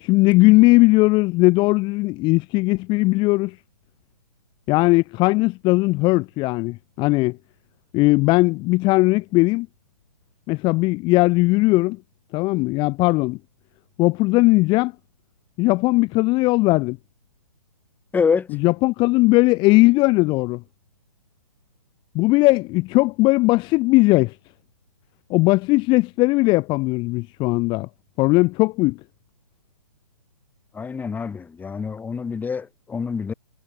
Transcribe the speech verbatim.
Şimdi ne gülmeyi biliyoruz, ne doğru düzgün ilişkiye geçmeyi biliyoruz. Yani kindness doesn't hurt yani. Hani e, ben bir tane örnek vereyim. Mesela bir yerde yürüyorum. Tamam mı? Yani pardon. Vapurdan ineceğim. Japon bir kadına yol verdim. Evet. Japon kadın böyle eğildi öne doğru. Bu bile çok böyle basit bir jest. O basit jestleri bile yapamıyoruz biz şu anda. Problem çok büyük. Aynen abi. Yani onu bile onu bile